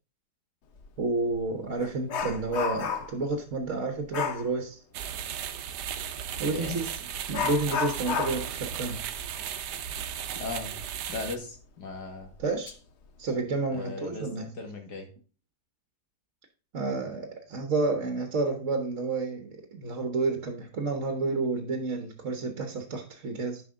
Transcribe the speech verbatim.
وعارف انت ان هو كنت باخد في مادة، عارف انت باخد رويس والانسيس بيزنس سيستم، اعتقد انت خدتها. اه لا لسه ما. تاش بس في الجامعة ما آه خدتوش ولا لسه ايه؟ الترم الجاي. آه، هزار يعني، هتعرف بقى اللي هو ايه الهاردوير، كان بيحكوا لنا عن الهاردوير والدنيا الكويسة اللي بتحصل تحت في الجهاز.